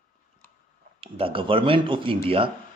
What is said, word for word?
The government of India